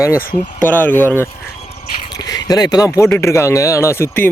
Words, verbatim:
பாருங்கள் சூப்பராக இருக்குது பாருங்கள். இதெல்லாம் இப்போ தான் போட்டுட்ருக்காங்க. ஆனால் சுற்றி